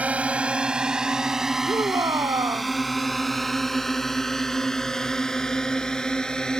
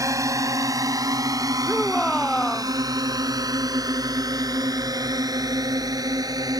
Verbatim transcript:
(no speech)